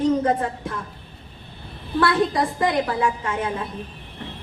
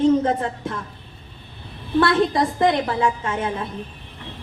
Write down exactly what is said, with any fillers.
हिंग जथ्था माहीत असतं रे बलात्कार्यालाही.